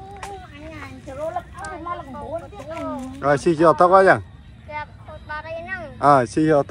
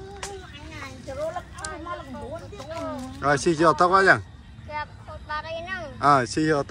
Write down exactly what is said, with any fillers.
Rồi xì chiều tóc quá chẳng. À xì chiều